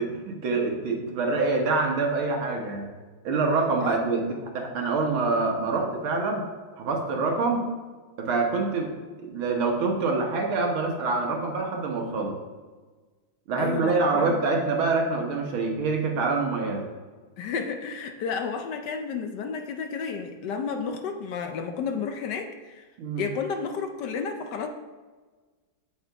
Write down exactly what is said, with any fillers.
تفرقي ده عن ده باي حاجه يعني، الا الرقم بقى. انا اول ما ما رحت فعلا حفظت الرقم، فكنت لو تهت ولا حاجه افضل اسال عن الرقم بقى لحد ما اوصل لحد ما الاقي ايوه. العربيه بتاعتنا بقى راكنه قدام الشريك. هي دي كانت علامه مميزه. لا هو احنا كان بالنسبه لنا كده كده يعني، لما بنخرج ما لما كنا بنروح هناك، يا مم. كنا بنخرج كلنا فخلاص